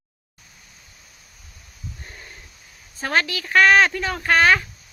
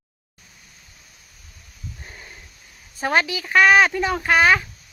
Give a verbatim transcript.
สวัสดีค่ะพี่น้องค่ะ